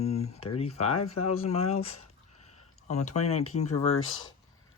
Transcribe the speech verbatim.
thirty-five thousand miles on the twenty nineteen Traverse.